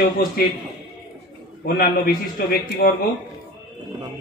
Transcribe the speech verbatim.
উপস্থিত অন্যান্য বিশিষ্ট ব্যক্তিবর্গ